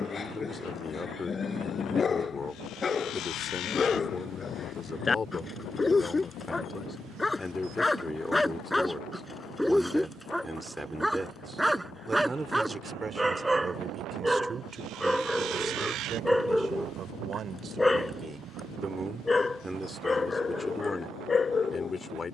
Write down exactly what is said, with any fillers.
This of the upper world, the descent of the former was a bulb of the realm of phantoms, and their victory over its lords, one death and seven deaths. Let none of these expressions, however, be construed to prove the distinct recognition of one supreme being, the moon and the stars which adorn it, and which light